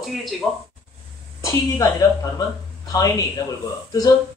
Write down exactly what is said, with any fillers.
어떻게 찍어? 티니가 아니라 발음은 tiny라고 읽어요. 뜻은